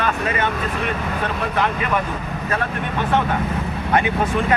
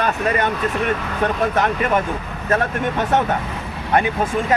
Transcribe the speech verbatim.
असणारे आमचे सगळे सरपंच अंगठे बाजू त्याला तुम्ही फसवता आणि फसवून काय